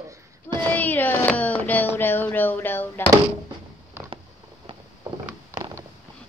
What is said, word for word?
Play-Doh, do, do, do, do, do.